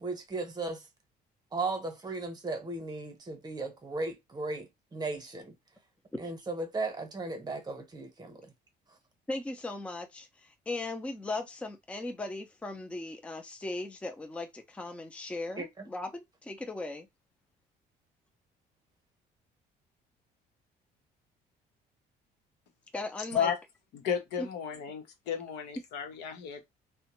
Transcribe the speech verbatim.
which gives us all the freedoms that we need to be a great, great nation. And so with that, I turn it back over to you, Kimberly. Thank you so much. And we'd love some anybody from the uh, stage that would like to come and share. Robin, take it away. Got it on mic. Good, good morning. Good morning. Sorry, I had